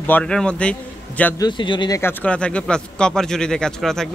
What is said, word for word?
বডিটার মধ্যেই জাদ্রুসি জরি দিয়ে কাজ করা থাকবে প্লাস কপার জরি দিয়ে কাজ করা থাকবে।